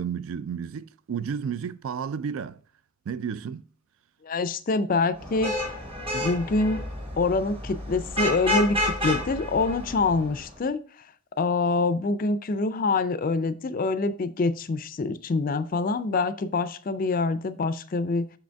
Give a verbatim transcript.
Ucuz müzik, ucuz müzik, pahalı bira. Ne diyorsun? Ya işte belki bugün oranın kitlesi öyle bir kitledir, onu çalmıştır. Aa, bugünkü ruh hali öyledir, öyle bir geçmiştir içinden falan. Belki başka bir yerde, başka bir